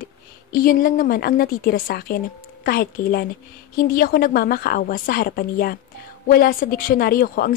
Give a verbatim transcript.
Iyon lang naman ang natitira sa akin. Kahit kailan, hindi ako nagmamakaawa sa harapan niya. Wala sa diksyonaryo ko ang